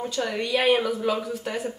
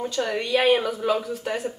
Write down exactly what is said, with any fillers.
mucho de día y en los vlogs ustedes se